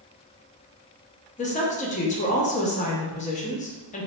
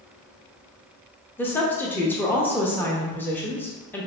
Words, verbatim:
The substitutes were also assigned the positions and